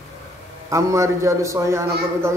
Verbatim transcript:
Amma rijalu sahih ana pun utawi